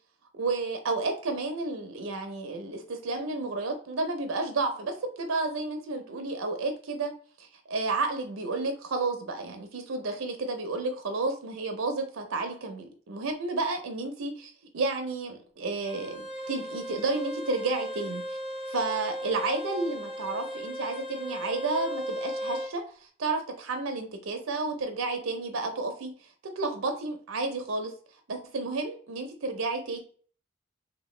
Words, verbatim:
وأوقات كمان ال يعني الاستسلام للمغريات ده ما بيبقاش ضعف، بس بتبقى زي ما أنتِ ما بتقولي أوقات كده آآ عقلِك بيقول لِك خلاص بقى، يعني في صوت داخلي كده بيقول لِك خلاص ما هي باظت فتعالي كمّلي. المهم بقى إن أنتِ يعني آآ تبقي تقدري إن أنتِ ترجعي تاني. فالعادة اللي ما تعرفي أنتِ عايزة تبني عادة ما تبقاش هشة، تعرف تتحمّل انتكاسة وترجعي تاني بقى تُقفي، تتلخبطي عادي خالص، بس المهم إن أنتِ ترجعي تا